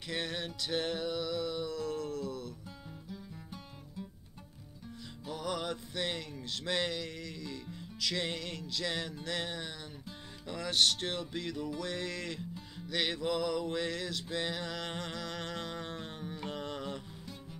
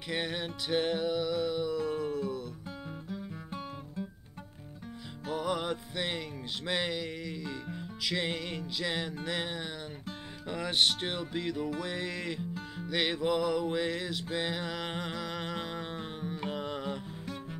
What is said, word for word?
can't tell or things may change and then uh, still be the way they've always been.